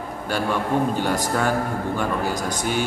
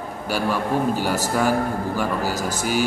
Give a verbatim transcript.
dan mampu menjelaskan hubungan organisasi